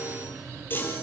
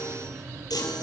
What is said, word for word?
(no speech)